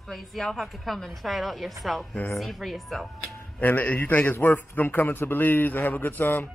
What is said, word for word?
Please, y'all have to come and try it out yourself. Uh-huh. See for yourself. And you think it's worth them coming to Belize and have a good time?